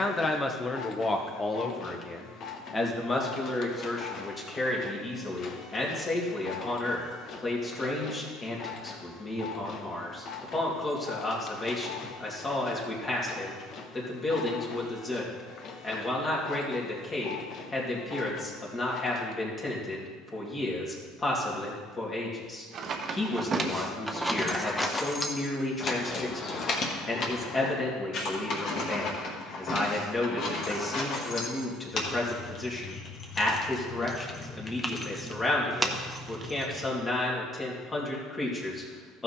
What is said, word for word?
Found that I must learn to walk all over again, as the muscular exertion which carried me easily and safely upon Earth played strange antics with me upon Mars. Upon closer observation, I saw as we passed it that the buildings were deserted, and while not greatly decayed, had the appearance of not having been tenanted for years, possibly for ages. He was the one whose fear had so nearly transfixed me, and was evidently the leader of the band, as I had noted that they seemed to have moved to their present position at his directions. Immediately surrounding him were camped some nine or ten hundred creatures